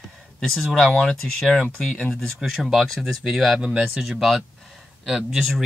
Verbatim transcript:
This is what I wanted to share, and please, in the description box of this video I have a message about uh, just